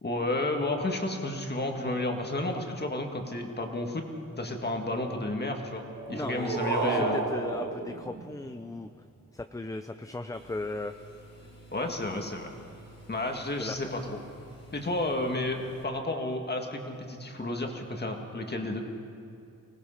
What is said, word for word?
Ouais, bon après je pense qu'il faut juste que vraiment que je m'améliore personnellement parce que tu vois par exemple quand t'es pas bon au foot, t'achètes pas un ballon pour devenir meilleur, tu vois. Il faut Non, quand même mais s'améliorer. c'est euh, peut-être euh, un peu des crampons ou ça peut, ça peut changer un peu, euh, Ouais, c'est vrai, c'est vrai. Ouais, je, je de sais pas l'affaire. trop. Et toi, euh, mais par rapport au- à l'aspect compétitif ou loisir, tu préfères lequel des deux?